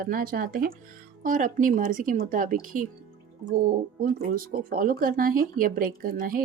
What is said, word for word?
करना चाहते हैं और अपनी मर्ज़ी के मुताबिक ही वो उन रूल्स को फॉलो करना है या ब्रेक करना है।